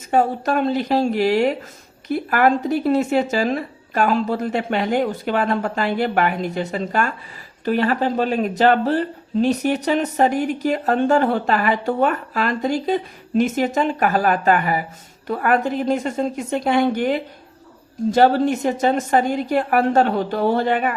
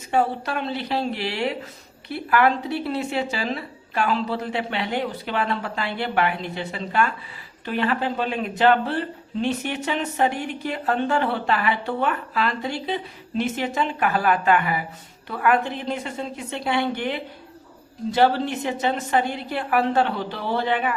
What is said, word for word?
इसका उत्तर हम लिखेंगे कि आंतरिक निषेचन का हम बोलते हैं पहले, उसके बाद हम बताएंगे बाह्य निषेचन का। तो यहाँ पे हम बोलेंगे जब निषेचन शरीर के अंदर होता है तो वह आंतरिक निषेचन कहलाता है। तो आंतरिक निषेचन किसे कहेंगे? जब निषेचन शरीर के अंदर हो तो वो हो जाएगा